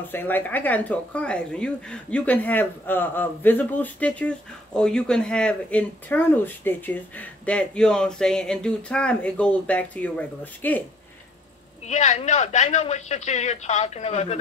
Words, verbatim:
I'm saying, like, I got into a car accident. You you can have uh, uh, visible stitches, or you can have internal stitches that, you know what I'm saying, in due time it goes back to your regular skin. Yeah, no, I know which stitches you're talking about. Mm-hmm.